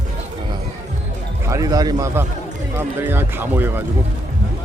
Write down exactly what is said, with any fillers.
아, 다리다리마다 사람들이 그냥 다 모여가지고